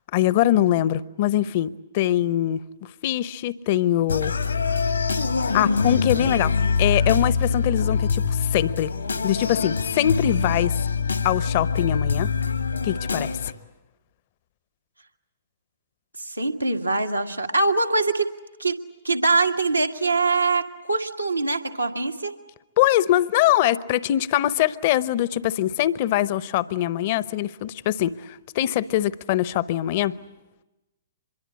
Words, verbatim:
Ai, agora eu não lembro, mas enfim, tem o fish, tem o ah, um que é bem legal. É é uma expressão que eles usam que é tipo sempre. De tipo assim: "Sempre vais ao shopping amanhã?". Que que te parece? Sempre vais ao shopping. É alguma coisa que que que dá a entender que é costume, né, recorrência. Pois, mas não, é pra te indicar uma certeza do tipo assim: "Sempre vais ao shopping amanhã?", significa do tipo assim: "Tu tem certeza que tu vai no shopping amanhã?".